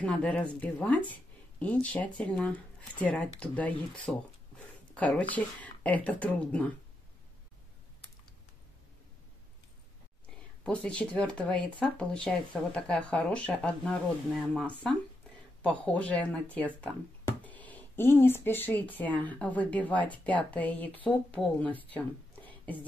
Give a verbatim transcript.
Надо разбивать и тщательно втирать туда яйцо. Короче, это трудно. После четвертого яйца получается вот такая хорошая однородная масса, похожая на тесто. И не спешите выбивать пятое яйцо полностью.